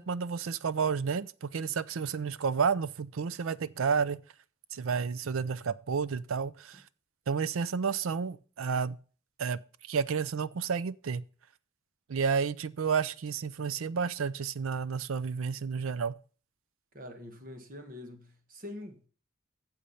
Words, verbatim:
manda você escovar os dentes, porque ele sabe que se você não escovar, no futuro você vai ter cárie, você vai, seu dente vai ficar podre e tal. Então eles têm essa noção a, é, que a criança não consegue ter. E aí, tipo, eu acho que isso influencia bastante, assim, na, na sua vivência no geral. Cara, influencia mesmo. Sem